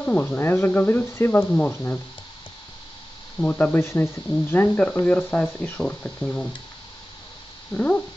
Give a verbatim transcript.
возможно, я же говорю, все возможные. Вот обычный джемпер оверсайз и шорты к нему. Ну,